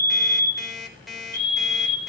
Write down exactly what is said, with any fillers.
(no speech)